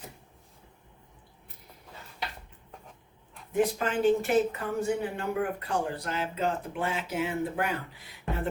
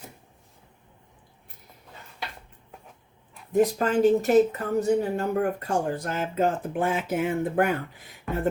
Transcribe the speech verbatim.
This binding tape comes in a number of colors. I have got the black and the brown. Now the